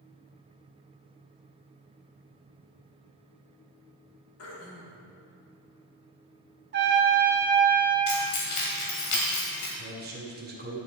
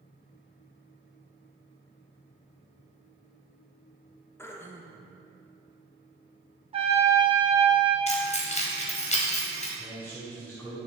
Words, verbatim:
Ja, ist schon richtig gut.